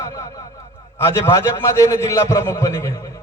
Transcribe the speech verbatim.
આજે ભાજપમાં જઈને જિલ્લા પ્રમુખ બની ગયા.